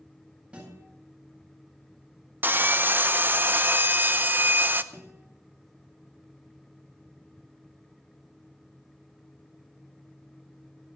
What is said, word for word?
(no speech)